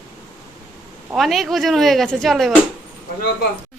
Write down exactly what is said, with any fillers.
অনেক ওজন হয়ে গেছে, চলো এবার।